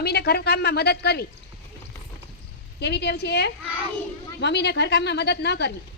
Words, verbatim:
મમ્મીને ઘર કામમાં મદદ કરવી કેવી ટેવ છે? મમ્મીને ઘર કામમાં મદદ ન કરવી.